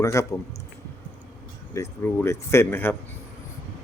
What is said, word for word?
นะครับผมเหล็กรูเหล็กเส้นนะครับ